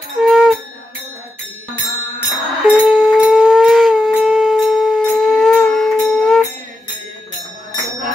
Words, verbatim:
(no speech)